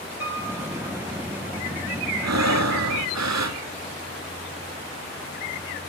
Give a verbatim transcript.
(no speech)